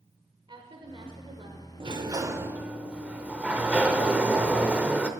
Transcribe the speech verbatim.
After the match of the left.